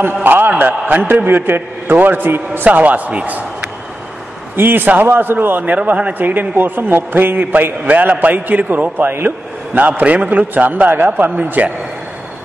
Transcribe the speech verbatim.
are contributed towards the Sahwas weeks. ఈ సహవాసులు నిర్వహణ చేయడం కోసం ముప్పై పై వేల పైచిలకు రూపాయలు నా ప్రేమికులు చందాగా పంపించారు.